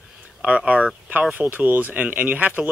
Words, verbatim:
are, are powerful tools, and, and you have to look